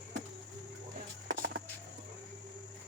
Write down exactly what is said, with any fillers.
(no speech)